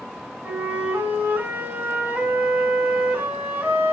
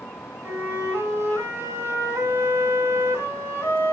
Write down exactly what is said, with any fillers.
(no speech)